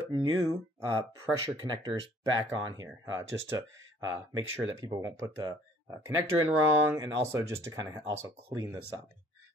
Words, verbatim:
new uh, pressure connectors back on here, uh, just to uh, make sure that people won't put the uh, connector in wrong, and also just to kind of also clean this up.